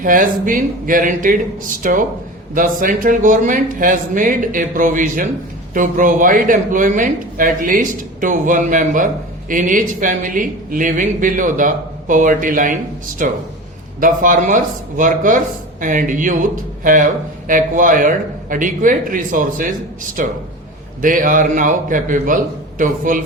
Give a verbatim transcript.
has been guaranteed stop. The central government has made a provision to provide employment at least to one member in each family living below the poverty line stop. The farmers, workers and youth have acquired adequate resources stop. They are now capable to fulfill